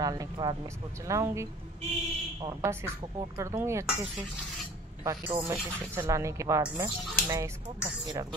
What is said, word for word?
डालने के बाद मैं इसको चलाऊंगी और बस इसको कोट कर दूंगी अच्छे से। बाकी दो मिनट इसे चलाने के बाद में मैं इसको ढक के रख दूँगी।